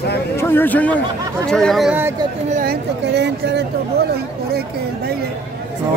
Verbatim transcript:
Señor, señor. ¿Qué tiene la gente? ¿Quieren entrar estos bolos y por eso que el baile?